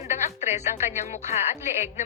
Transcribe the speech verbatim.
Magandang aktres ang kanyang mukha at leeg na